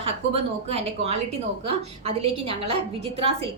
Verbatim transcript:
ഹക്കുബ നോക്കുക, അതിൻ്റെ ക്വാളിറ്റി നോക്കുക. അതിലേക്ക് ഞങ്ങൾ വിചിത്ര സിൽക്ക്